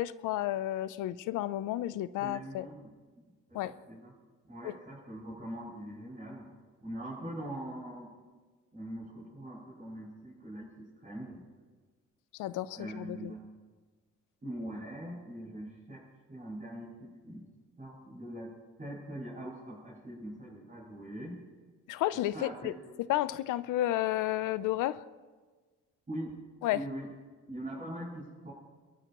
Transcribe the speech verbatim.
je crois, heu, sur YouTube à un moment, mais je l'ai Sur pas fait. YouTube? Ouais. D'accord, c'est ça. Oui. Ouais, ça, je te le recommande, il est génial. On est un peu dans on se retrouve un peu dans le même style que Life is Strange. J'adore ce genre de film. Heu, ouais, et je vais chercher un dernier titre qui me sort de la tête. Il y a House of Ashes, mais ça, j'ai pas joué. Je crois que je l'ai fait. C'est c'est pas un truc un peu, heu, d'horreur? Oui, oui, Ouais. oui. Il y en a pas mal qui sortent.